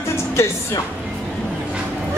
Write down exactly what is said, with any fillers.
Petite question.